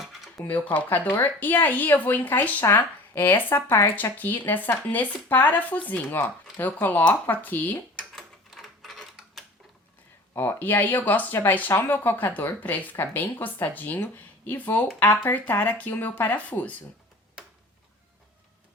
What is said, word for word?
o meu calcador. E aí, eu vou encaixar essa parte aqui nessa, nesse parafusinho, ó. Então, eu coloco aqui. Ó, e aí, eu gosto de abaixar o meu calcador pra ele ficar bem encostadinho. E vou apertar aqui o meu parafuso.